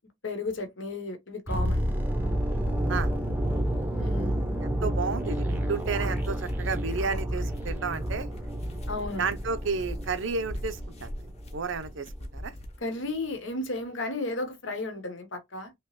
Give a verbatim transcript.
పెరుగు చట్నీ ఇవి కామన్. ఆ! హ్మ్. ఎంతో బావుంది ఇది. వింటుంటేనే ఎంతో చక్కగా బిర్యానీ చేసుకొని తినడం అంటే, అవును. దాంట్లోకి కర్రీ ఏమిటి చేసుకుంటారు? కూర ఏమైనా చేసుకుంటారా? కర్రీ ఏం చేయం కానీ ఏదో ఒక ఫ్రై ఉంటుంది పక్కా.